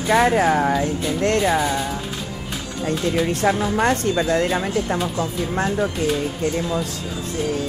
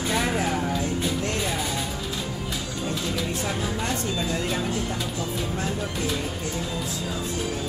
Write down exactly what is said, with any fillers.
A entender, a, a interiorizarnos más y verdaderamente estamos confirmando que queremos eh,